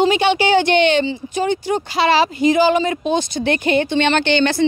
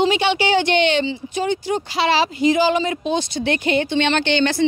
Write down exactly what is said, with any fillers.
তুমি কালকে ওই যে চরিত্র খারাপ হিরো আলমের পোস্ট দেখে তুমি আমাকে মেসেঞ্জার